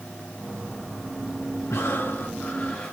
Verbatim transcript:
(no speech)